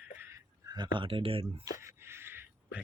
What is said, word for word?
แล้วก็ได้เดินไป